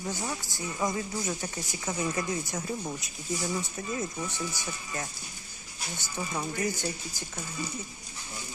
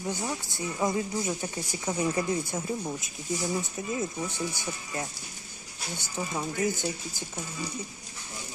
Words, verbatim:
Без акції, але дуже таке цікавеньке. Дивіться, грибочки. дев'яносто дев'ять вісімдесят п'ять за сто грам. Дивіться, які цікавенькі.